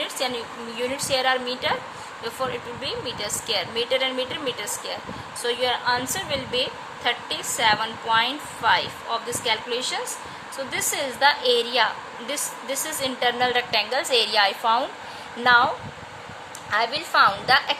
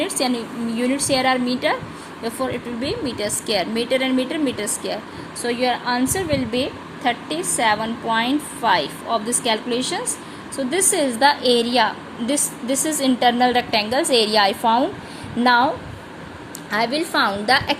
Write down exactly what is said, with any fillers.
units and units here are meter, therefore it will be meter square. Meter and meter, meter square. So your answer will be thirty-seven point five of this calculations. So this is the area. This this is internal rectangles area I found. Now I will found the